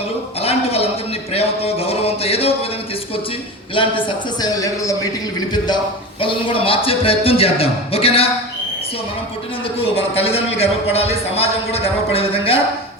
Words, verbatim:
అలాంటి వాళ్ళందరినీ ప్రేమతో గౌరవంతో ఏదో ఒక విధంగా తీసుకొచ్చి ఇలాంటి సక్సెస్ అయిన లీడర్ల మీటింగ్లు వినిపిద్దాం, వాళ్ళని కూడా మార్చే ప్రయత్నం చేద్దాం. ఓకేనా? సో మనం పుట్టినందుకు మన తల్లిదండ్రులు గర్వపడాలి, సమాజం కూడా గర్వపడే విధంగా